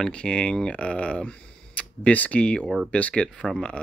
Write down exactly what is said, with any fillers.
King uh, Bisky or Biscuit from uh,